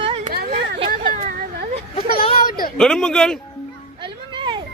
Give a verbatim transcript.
எலும்புகள்